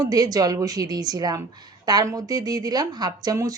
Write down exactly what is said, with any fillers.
মধ্যে জল বসিয়ে দিয়েছিলাম, তার মধ্যে দিয়ে দিলাম হাফ চামচ